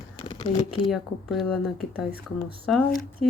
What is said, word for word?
які я купила на китайському сайті.